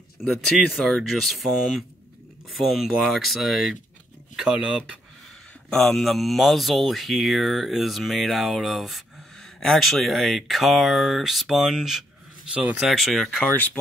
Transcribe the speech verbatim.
the teeth are just foam, foam blocks I cut up. Um, the muzzle here is made out of actually a car sponge. So it's actually a car sponge.